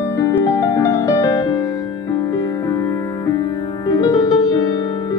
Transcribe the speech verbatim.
(no speech)